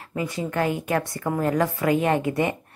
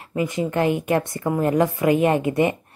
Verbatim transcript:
ಮೆಣಸಿನಕಾಯಿ ಕ್ಯಾಪ್ಸಿಕಮ್ ಎಲ್ಲ ಫ್ರೈ ಆಗಿದೆ.